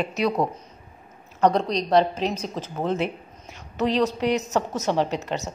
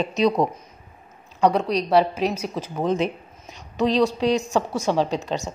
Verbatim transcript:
व्यक्तियों को अगर कोई एक बार प्रेम से कुछ बोल दे तो ये उस पर सब कुछ समर्पित कर सकता है।